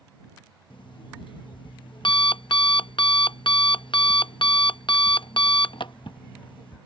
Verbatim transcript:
(no speech)